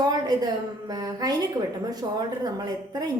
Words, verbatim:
ഇത് കൈനക്ക് വെട്ടുമ്പോൾ ഷോൾഡർ നമ്മൾ എത്ര